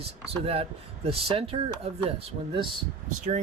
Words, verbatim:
so that the center of this, when this steering